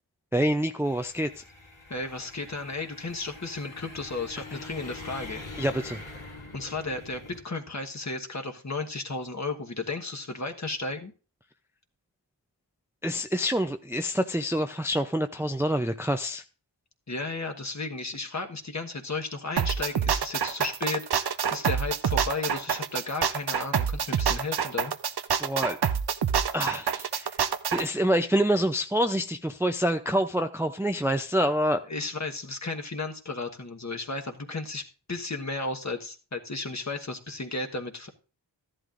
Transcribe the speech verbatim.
Hey Nico, was geht? Hey, was geht an? Hey, du kennst dich doch ein bisschen mit Kryptos aus. Ich habe eine dringende Frage. Ja, bitte. Und zwar, der, der Bitcoin-Preis ist ja jetzt gerade auf neunzigtausend Euro wieder. Denkst du, es wird weiter steigen? Es ist schon, ist tatsächlich sogar fast schon auf hunderttausend Dollar wieder krass. Ja, ja, deswegen. Ich, ich frage mich die ganze Zeit, soll ich noch einsteigen? Ist es jetzt zu spät? Ist der Hype vorbei? Oder so? Ich habe da gar keine Ahnung. Kannst du mir ein bisschen helfen da? Boah. Ah, ist immer, ich bin immer so vorsichtig, bevor ich sage, kauf oder kauf nicht, weißt du, aber Ich weiß, du bist keine Finanzberatung und so. Ich weiß, aber du kennst dich ein bisschen mehr aus als, als ich und ich weiß, du hast ein bisschen Geld damit